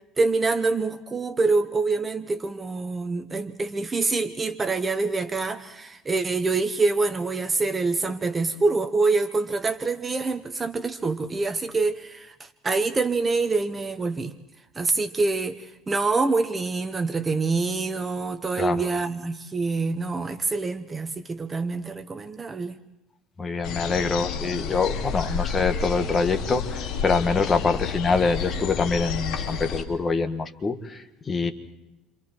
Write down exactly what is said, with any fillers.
terminando en Moscú, pero obviamente como es, es difícil ir para allá desde acá, eh, yo dije, bueno, voy a hacer el San Petersburgo, voy a contratar tres días en San Petersburgo. Y así que ahí terminé y de ahí me volví. Así que, no, muy lindo, entretenido, todo el Claro. viaje, no, excelente, así que totalmente recomendable. Muy bien, me alegro. Sí, yo, bueno, no sé todo el trayecto, pero al menos la parte final, eh, yo estuve también en San Petersburgo y en Moscú y